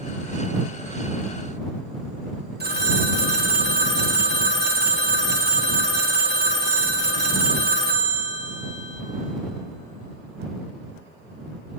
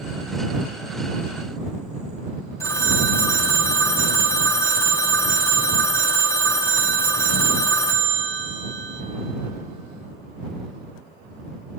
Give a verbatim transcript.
(no speech)